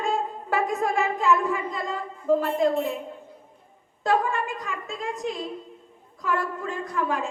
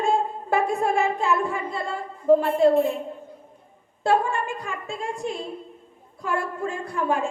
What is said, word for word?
বাকি সোলারকে আলু ভাট গেল বোমাতে উড়ে। তখন আমি খাটতে গেছি খড়গপুরের খামারে।